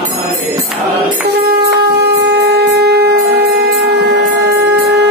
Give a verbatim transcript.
Hare Hare